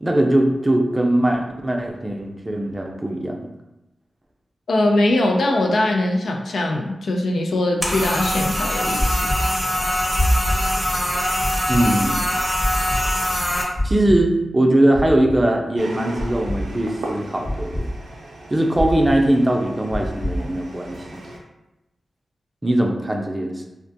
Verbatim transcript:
那个就就跟麦麦田圈比较不一样。呃，没有，但我大概能想象，就是你说的巨大线条的意思。嗯。其实我觉得还有一个也蛮值得我们去思考的，就是 COVID 十九 到底跟外星人有没有关系？你怎么看这件事？